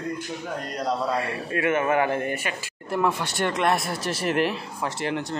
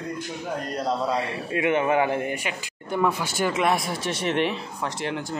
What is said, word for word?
ఈరోజు ఎవరు రాలేదు షట్ అయితే మా ఫస్ట్ ఇయర్ క్లాస్ వచ్చేసి ఇది ఫస్ట్ ఇయర్ నుంచి